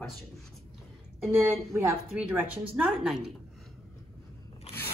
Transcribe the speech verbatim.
question. And then we have three directions not at ninety.